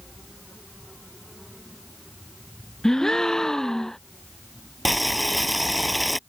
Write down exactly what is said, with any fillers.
(no speech)